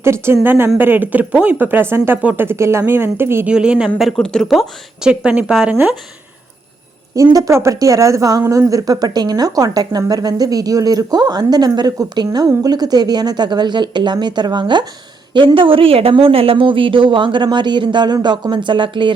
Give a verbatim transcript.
திருச்சிருந்தா number எடுத்திருப்போம். இப்போ ப்ரெசென்ட்டாக போட்டதுக்கு எல்லாமே வந்துட்டு வீடியோலேயே நம்பர் கொடுத்துருப்போம், செக் பண்ணி பாருங்கள். இந்த ப்ராப்பர்ட்டி யாராவது வாங்கணும்னு விருப்பப்பட்டீங்கன்னா காண்டாக்ட் நம்பர் வந்து வீடியோவில் இருக்கும். அந்த நம்பரை கூப்பிட்டிங்கன்னா உங்களுக்கு தேவையான தகவல்கள் எல்லாமே தருவாங்க. எந்த ஒரு இடமோ நிலமோ வீடோ வாங்குற மாதிரி இருந்தாலும் டாக்குமெண்ட்ஸ் எல்லாம் கிளியர்